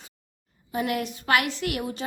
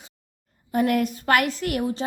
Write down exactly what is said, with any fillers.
અને સ્પાઇસી એવું